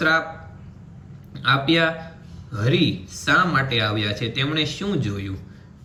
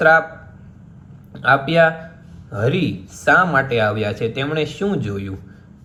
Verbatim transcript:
શ્રાપ આપ્યા? હરિ શા માટે આવ્યા છે? તેમણે શું જોયું?